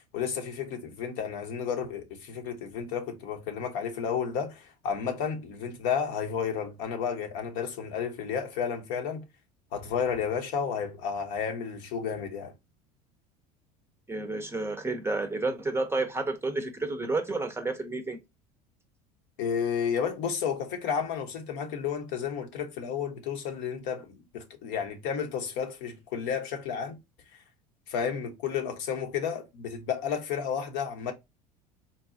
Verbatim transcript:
ولسه في فكره ايفنت، يعني عايزين نجرب في فكره ايفنت اللي أنا كنت بكلمك عليه في الاول ده. عامه الايفنت ده هاي فايرال، انا بقى جاي انا دارسه من الالف للياء، فعلا فعلا هتفايرال يا باشا، وهيبقى هيعمل شو جامد يعني. يا باشا خير، ده الايفنت ده طيب حابب تقول لي فكرته دلوقتي ولا نخليها في الميتنج؟ إيه يا باشا، بص هو كفكره عامه انا وصلت معاك، اللي هو انت زي ما قلت لك في الاول بتوصل ان انت بخت... يعني بتعمل تصفيات في الكليه بشكل عام، فاهم، من كل الاقسام وكده، بتتبقى لك فرقه واحده عامه